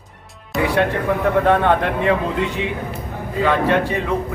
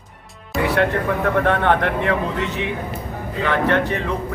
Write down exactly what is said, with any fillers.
देशाचे पंतप्रधान आदरणीय मोदीजी, राज्याचे लोक